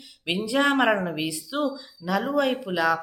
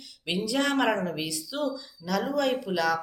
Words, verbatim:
వింజామరలను వీస్తూ నలువైపులా